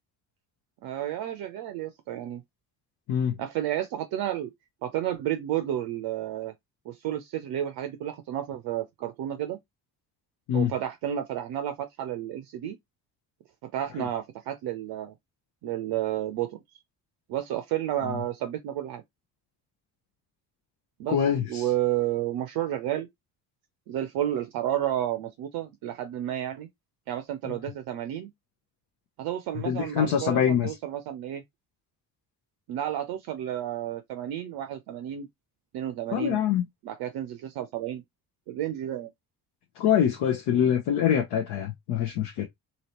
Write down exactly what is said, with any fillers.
آه يا شغال يا اسطى يعني. امم. عارف يا اسطى، حطينا ال... حطينا البريد بورد وال والسول ستيت اللي هي والحاجات دي كلها، حطيناها في في كرتونه كده. امم. وفتحت لنا فتحنا لها فتحه لل سي دي. حلو. فتحنا فتحات لل للبوتونز. بس مم. قفلنا ثبتنا كل حاجه. بس كويس. و- ومشروع شغال زي الفل. الحراره مظبوطه لحد ما يعني. يعني مثلا انت لو اديت ثمانين، هتوصل مثلا هتديك بعد شويه، خمسة وسبعين مثلا مثلا. توصل مثلا لايه. لا لا، هتوصل ل ثمانين، واحد وثمانين، طب يا اتنين وتمانين. عم. بعد كده تنزل تسعة وسبعين، الرينج ده يعني. كويس كويس في ال في الاريا بتاعتها يعني مفيش مشكله.